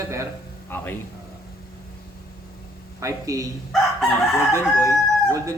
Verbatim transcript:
Okay. five K, Golden Boy, Golden